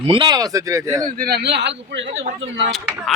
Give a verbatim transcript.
முன்னால வசதி ஆளுக்கு கூட